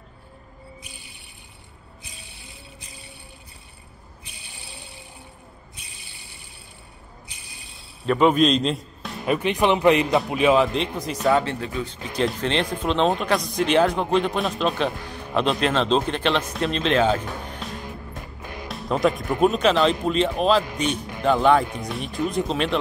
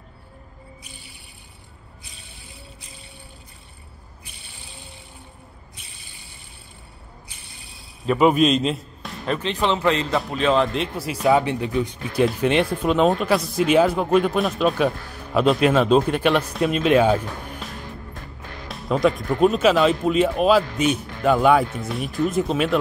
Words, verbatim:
Deu pra ouvir aí, né? Aí o cliente falando pra ele da Poliel A D, que vocês sabem, que eu expliquei a diferença, ele falou, não, vamos trocar as auxiliares, qualquer coisa, depois nós troca a do alternador, que é daquela sistema de embreagem. Então tá aqui, procura no canal aí Poliel A D da Lightens, a gente usa e recomenda